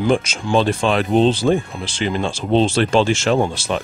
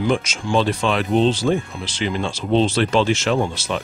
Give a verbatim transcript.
Much modified Wolseley. I'm assuming that's a Wolseley body shell on a slightly